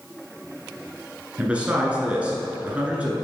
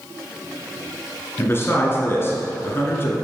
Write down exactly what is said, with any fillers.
And besides this, the hundreds of